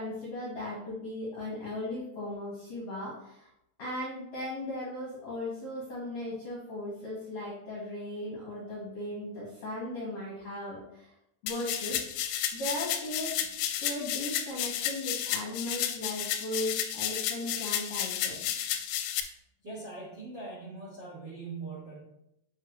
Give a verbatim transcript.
consider that to be an early form of Shiva. And then there was also some nature forces like the rain or the wind, the sun they might have worshipped. Their faith showed deep connection with animals like bulls, elephants, and tigers. Yes, I think the animals are very important